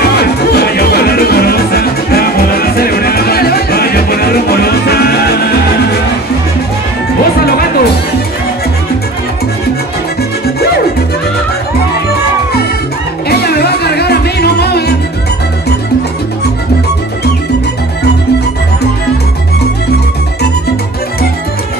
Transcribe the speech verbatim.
Vaya por la rumorosa, vamos a celebrar. Vaya por la rumorosa. ¡Gózalo, gato! Ella me va a cargar a mí, no mames.